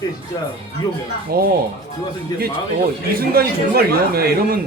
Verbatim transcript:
진짜 위험해. 어. 들어가서 이제 이게 마음이 어, 이 순간이 정말 위험해. 이러면